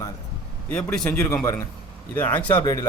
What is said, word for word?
எப்படி செஞ்சுருக்கோம் பாருங்கள். இது ஆக்ஸா பிளேடில்